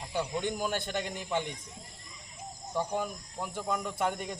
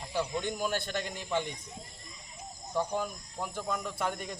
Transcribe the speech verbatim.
একটা হরিণ মনে সেটাকে নিয়ে পালিয়েছে। তখন পঞ্চপাণ্ডব চারিদিকে